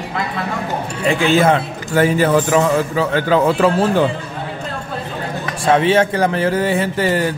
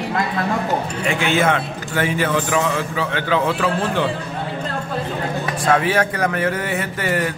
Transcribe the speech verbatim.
Es que, hija, la India es otro, otro, otro, otro mundo. ¿Sabías que la mayoría de gente